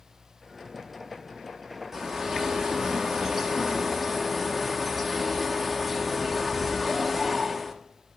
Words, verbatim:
(no speech)